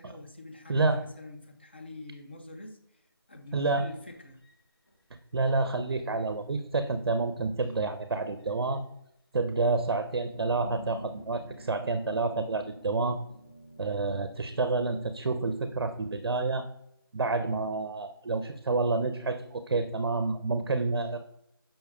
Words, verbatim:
حاجة وباسيب الحاجة لا مثلًا فاتحة لي مصدر رزق مقابل لا الفكرة. لا لا خليك على وظيفتك. أنت ممكن تبدأ يعني بعد الدوام، تبدأ ساعتين ثلاثة تاخذ من وقتك ساعتين ثلاثة بعد الدوام. آه، تشتغل أنت تشوف الفكرة في البداية، بعد ما لو شفتها والله نجحت أوكي تمام، ممكن